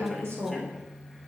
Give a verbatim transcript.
Ils sont